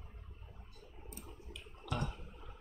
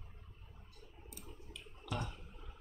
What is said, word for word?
啊。